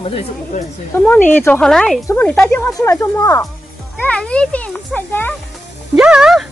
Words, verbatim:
我们这里是五个人睡。周末你走好来，周末你带电话出来，周末。在那边才的。呀。